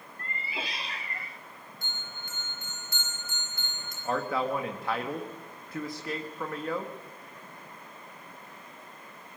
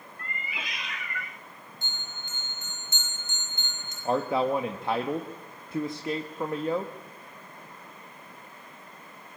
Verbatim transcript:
Art thou one entitled to escape from a yoke?